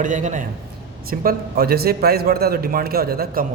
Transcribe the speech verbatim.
बढ़ जाएगा ना यार, सिंपल। और जैसे प्राइस बढ़ता है तो डिमांड क्या हो जाता है, कम